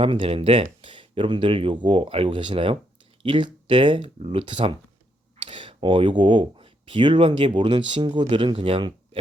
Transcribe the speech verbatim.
하면 되는데 여러분들 요거 알고 계시나요? 일 대 루트 삼. 어 요거 비율 관계 모르는 친구들은 그냥